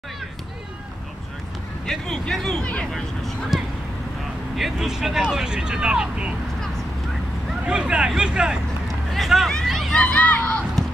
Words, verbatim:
Nie dwóch, nie dwóch! Nie dwóch, środek wolny! Dawid tu! Już graj, już graj! Stop!